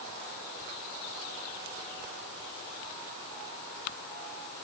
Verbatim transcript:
(no speech)